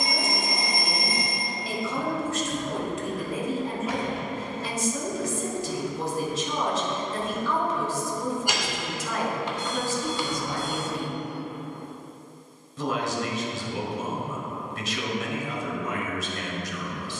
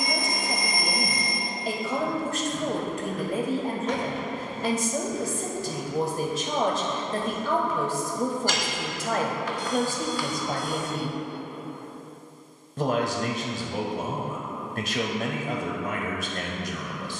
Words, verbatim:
A column pushed forward between the levee and river, and so precipitating was their charge that the outposts were forced to retire, closely pressed by the enemy. The Lies Nations spoke Bahama and showed many other writers and journalists.